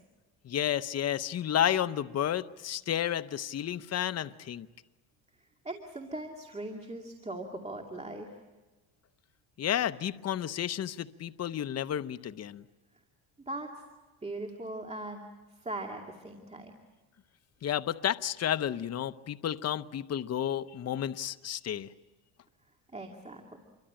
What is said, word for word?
Yes, yes, you lie on the berth, stare at the ceiling fan, and think. And sometimes strangers talk about life. Yeah, deep conversations with people you'll never meet again. That's beautiful and sad at the same time. Yeah, but that's travel, you know. People come, people go, moments stay. Exactly.